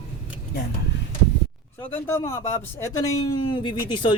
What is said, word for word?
Yan. So ganito mga paps, ito na yung B B T Sol